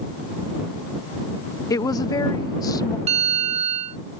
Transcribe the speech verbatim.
It was a very small